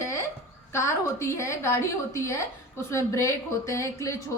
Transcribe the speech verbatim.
है, कार होती है, गाड़ी होती है, उसमें ब्रेक होते हैं, क्लच